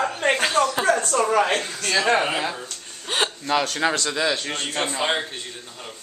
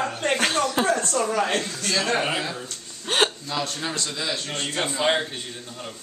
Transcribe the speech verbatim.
I'm making no bread so right. Yeah. No, she never said that. She no, you got fired because you didn't know how to